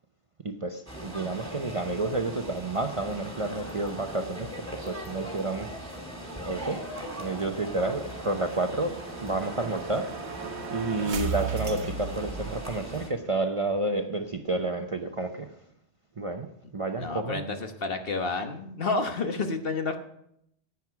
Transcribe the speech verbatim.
Y pues digamos que mis amigos ellos estaban más aún en plan metidos vacaciones porque pues me hicieron eso. Ellos literal, ronda cuatro, vamos a almorzar y darse una vueltita por el centro comercial que estaba al lado de- del sitio del evento. Y yo como que, bueno, vayan, No, pero cojan. entonces, ¿para qué van? No, pero si están yendo